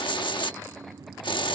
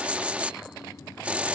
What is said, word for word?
(no speech)